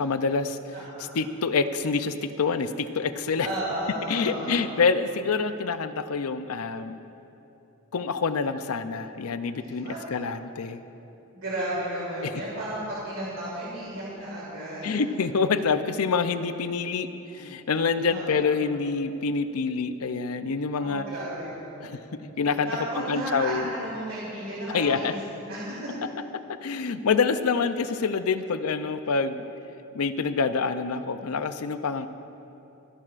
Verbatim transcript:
Ah, madalas stick to X, hindi siya stick to one, eh, stick to X sila. Pero siguro kinakanta ko yung, um, Kung Ako na Lang Sana, 'yan ni Between Escalante. Grabe naman 'yan, parang 'pag kinanta mo umiiyak na agad. Oo, sabi kasi mga hindi pinili na nandiyan pero Oo. hindi pinipili, ayan. 'Yun yung mga Oh, grabe. kinakanta ko pang Tapos lahat ng kantsaw. ano mong kaibigan Ayan. naka-focus na. Madalas naman kasi sila din 'pag ano, 'pag may pinagdadaanan ako, malakas sino pang